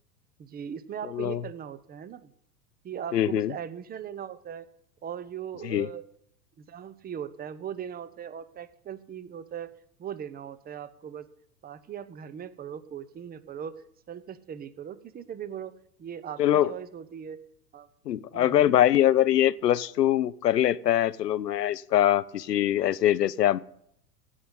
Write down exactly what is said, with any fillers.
जी, इसमें आपको चलो। ये करना होता है ना कि हम्म आपको बस हम्म। एडमिशन लेना होता है, और जो जी। एग्जाम फी होता है वो देना होता है, और प्रैक्टिकल फी होता है वो देना होता है आपको बस। बाकी आप घर में पढ़ो, कोचिंग में पढ़ो, सेल्फ स्टडी करो, किसी से भी पढ़ो, ये आपकी चलो, चॉइस होती है। आप। हम्म। अगर भाई अगर ये प्लस टू कर लेता है, चलो मैं इसका किसी ऐसे जैसे आप